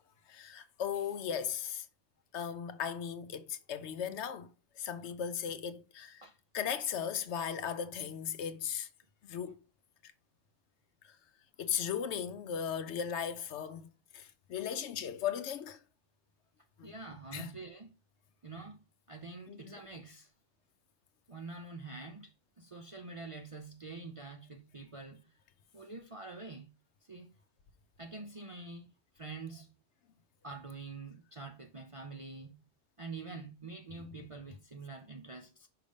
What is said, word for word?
Oh, yes. Um, I mean, it's everywhere now. Some people say it connects us, while other things it's ru- it's ruining uh, real life um, relationship. What do you think? Yeah, honestly, you know, I think it's a mix. One on one hand, social media lets us stay in touch with people who live far away. See, I can see my friends are doing chat with my family and even meet new people with similar interests.